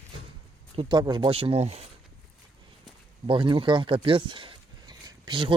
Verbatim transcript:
Тут також бачимо багнюка, капець. Пішохід